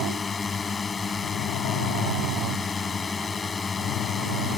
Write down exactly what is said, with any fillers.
(no speech)